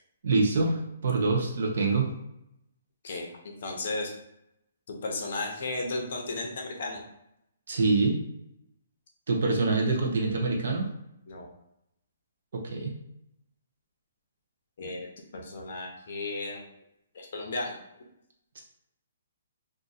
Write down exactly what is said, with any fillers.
Listo, por dos, lo tengo. Ok, entonces, tu personaje es del continente americano. Sí. ¿Tu personaje es del continente americano? No. Ok. Eh, tu personaje es colombiano.